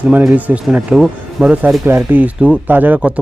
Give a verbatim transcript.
సినిమాని రిలీజ్ చేస్తున్నట్లు మరోసారి క్లారిటీ ఇస్తూ తాజాగా కొత్త